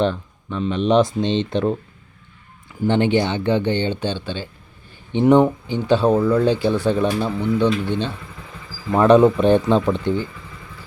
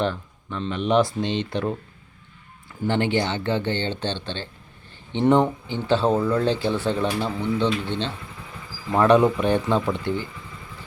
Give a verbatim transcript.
ನಮ್ಮೆಲ್ಲ ಸ್ನೇಹಿತರು ನನಗೆ ಆಗಾಗ ಹೇಳ್ತಾ ಇರ್ತಾರೆ, ಇನ್ನೂ ಇಂತಹ ಒಳ್ಳೊಳ್ಳೆ ಕೆಲಸಗಳನ್ನು ಮುಂದೊಂದು ದಿನ ಮಾಡಲು ಪ್ರಯತ್ನ ಪಡ್ತೀವಿ.